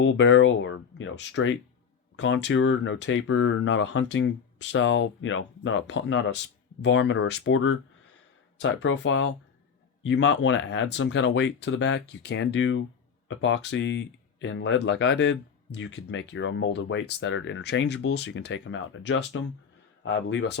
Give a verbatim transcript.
full barrel or, you know, straight contour, no taper, not a hunting style, you know, not a not a varmint or a sporter type profile, you might want to add some kind of weight to the back. You can do epoxy in lead like I did. You could make your own molded weights that are interchangeable, so you can take them out and adjust them. I believe I saw